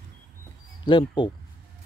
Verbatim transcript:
เริ่มปลูก